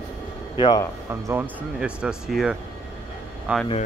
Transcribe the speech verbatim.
Ja, ansonsten ist das hier eine